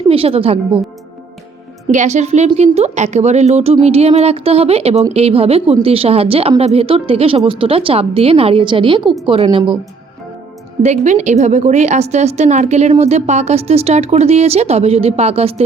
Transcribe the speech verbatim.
মেশাতে থাকবো। গ্যাসের ফ্লেম কিন্তু একেবারে লো টু মিডিয়ামে রাখতে হবে এবং এইভাবে খুন্তির সাহায্যে আমরা ভেতর থেকে সমস্তটা চাপ দিয়ে নাড়িয়ে চাড়িয়ে কুক করে নেব। দেখবেন এভাবে করেই আস্তে আস্তে নারকেলের মধ্যে পাক আসতে স্টার্ট করে দিয়েছে। তবে যদি পাক আসতে